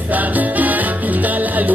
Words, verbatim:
Está